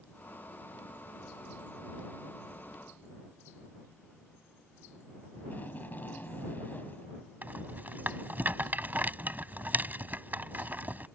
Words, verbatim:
(no speech)